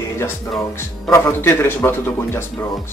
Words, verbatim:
Just Bronx, però fra tutti e tre soprattutto con Just Bronx.